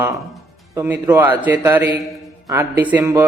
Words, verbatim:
તો મિત્રો આજે તારીખ આઠ ડિસેમ્બર